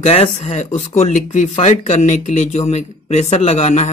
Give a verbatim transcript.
gas है उसको liquefied करने के लिए जो हमें प्रेशर लगाना है